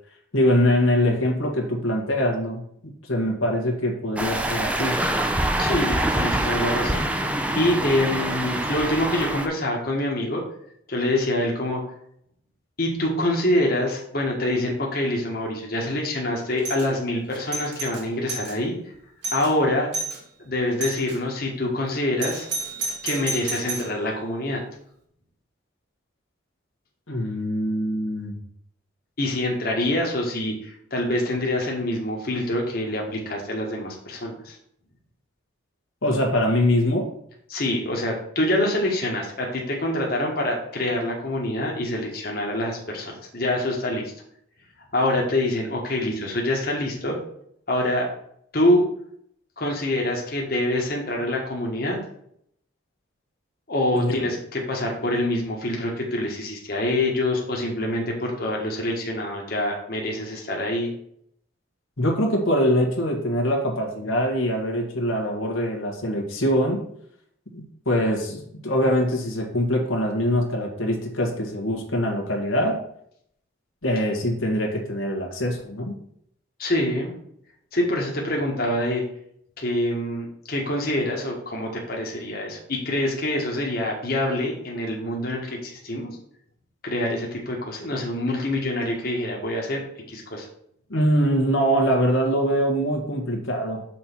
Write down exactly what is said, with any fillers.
Digo, en, en el ejemplo que tú planteas, ¿no? Se me parece que podría ser así. Sí, sí, sí, sí, la verdad sí. Y em, lo último que yo conversaba con mi amigo, yo le decía a él como, ¿y tú consideras, bueno, te dicen, ok, listo, Mauricio, ya seleccionaste a las mil personas que van a ingresar ahí, ahora debes decirnos si tú consideras que mereces entrar a la comunidad? Mm, Y si entrarías o si tal vez tendrías el mismo filtro que le aplicaste a las demás personas. o sea, para mí mismo. Sí, o sea, tú ya lo seleccionaste, a ti te contrataron para crear la comunidad y seleccionar a las personas, ya eso está listo. Ahora te dicen, ok, listo, eso ya está listo, ahora tú consideras que debes entrar a la comunidad o Yo, tienes que pasar por el mismo filtro que tú les hiciste a ellos o simplemente por todo haberlo seleccionado ya mereces estar ahí. yo creo que por el hecho de tener la capacidad y haber hecho la labor de la selección, pues obviamente si se cumple con las mismas características que se busca en la localidad, eh, sí tendría que tener el acceso, ¿no? Sí, sí, por eso te preguntaba de qué, mm, qué consideras o cómo te parecería eso. ¿Y crees que eso sería viable en el mundo en el que existimos? Crear ese tipo de cosas. No sé, un multimillonario que dijera voy a hacer X cosa. Mm, no, la verdad lo veo muy complicado.